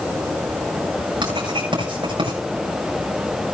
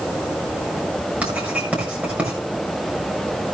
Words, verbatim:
(no speech)